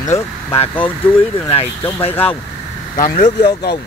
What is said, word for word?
nước, bà con chú ý điều này chứ không phải không. Còn nước vô cùng